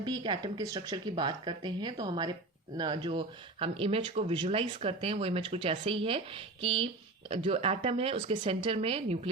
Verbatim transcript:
भी एक एटम के स्ट्रक्चर की बात करते हैं तो हमारे जो हम इमेज को विजुलाइज करते हैं वो इमेज कुछ ऐसे ही है कि जो एटम है उसके सेंटर में न्यूक्लियस